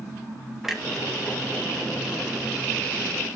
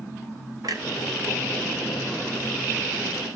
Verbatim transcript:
(no speech)